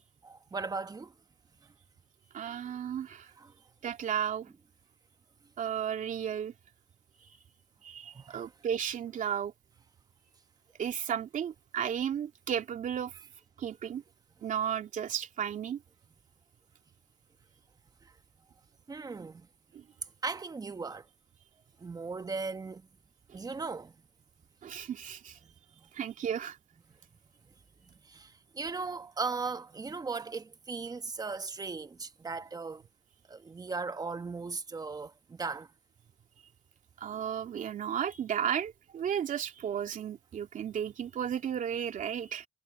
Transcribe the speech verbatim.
What about you? Uh, that love, uh, real, uh, patient love, is something I am capable of keeping, not just finding. Hmm, I think you are more than you know. Thank you. You know, uh, you know what? It feels uh, strange that uh, we are almost uh, done. Uh, we are not done. We are just pausing. You can take in positive way, right?